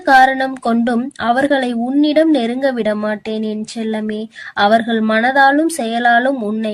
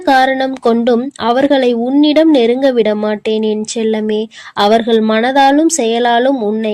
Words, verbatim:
காரணம் கொண்டும் அவர்களை உன்னிடம் நெருங்க விட மாட்டேன் என் செல்லமே. அவர்கள் மனதாலும் செயலாலும் உன்னை